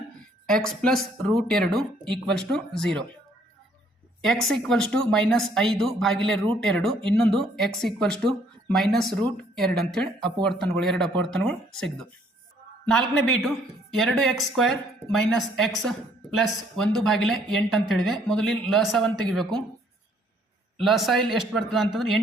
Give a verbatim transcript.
X plus root ಎರಡು equals to zero. X equals to minus ಐದು ಭಾಗಿಲೆ root ಎರಡು, ಇನ್ನೊಂದು X equals to minus root ಎರಡು ಅಂತೇಳಿ ಅಪವರ್ತನಗಳು ಎರಡು ಅಪವರ್ತನಗಳು ಸಿಗ್ದು. ನಾಲ್ಕನೇ ಬೀಟು ಎರಡು X square minus X plus ಒಂದು ಭಾಗಿಲೆ ಎಂಟು ಅಂತ ಹೇಳಿದೆ. ಮೊದಲಿಲ್ಲಿ ಲಸಾವನ್ನು ತೆಗಿಬೇಕು. ಲಸ ಇಲ್ಲಿ ಎಷ್ಟು ಬರ್ತದೆ ಅಂತಂದ್ರೆ ಎಂಟು